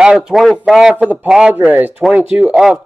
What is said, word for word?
Out of twenty-five for the Padres, twenty-two of